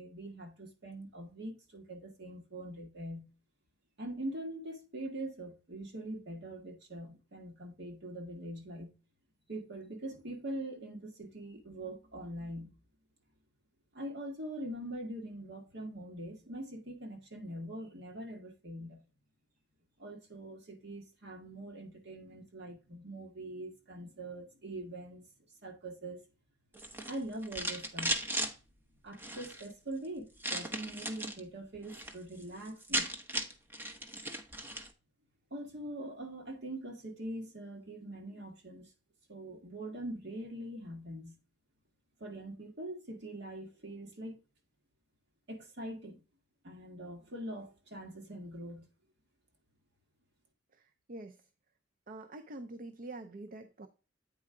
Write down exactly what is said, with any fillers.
We have to spend a weeks to get the same phone repaired. And internet speed is uh, usually better, which uh, when compared to the village life people, because people in the city work online. I also remember during work from home days, my city connection never, never ever failed. Also, cities have more entertainments like movies, concerts, events, circuses. I love all this stuff. After a stressful week, watching a movie in theater feels to relax me. Also, uh, I think uh, cities uh, give many options, so boredom rarely happens. For young people, city life feels like exciting and uh, full of chances and growth. Yes, uh, I completely agree that